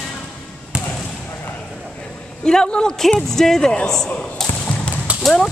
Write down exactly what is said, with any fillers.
You know, little kids do this. Little